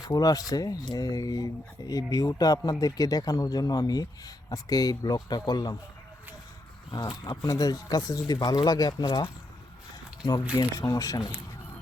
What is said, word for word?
ফুল আসছে। এই এই ভিউটা আপনাদেরকে দেখানোর জন্য আমি আজকে এই ব্লগটা করলাম। আপনাদের কাছে যদি ভালো লাগে আপনারা নক দিয়েন, সমস্যা নেই।